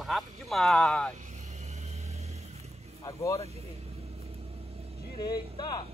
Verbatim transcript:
Rápido demais. Agora direita. Direita.